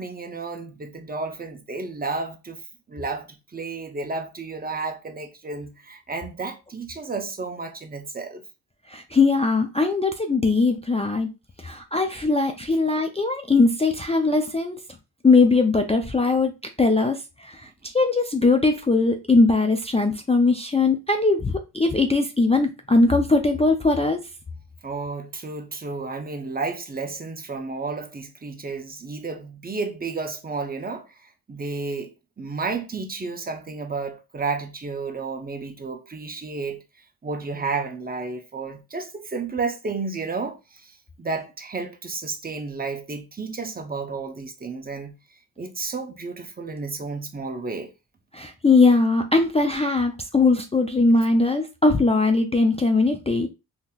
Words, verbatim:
you know, with the dolphins, they love to love to play. They love to, you know, have connections, and that teaches us so much in itself. Yeah, and that's a deep, right? I feel like, feel like even insects have lessons. Maybe a butterfly would tell us change is beautiful, embrace transformation, and if, if it is even uncomfortable for us. Oh, true, true. I mean, life's lessons from all of these creatures, either be it big or small, you know, they might teach you something about gratitude or maybe to appreciate what you have in life or just the simplest things, you know, that help to sustain life. They teach us about all these things, and it's so beautiful in its own small way. Yeah, and perhaps wolves would remind us of loyalty and community.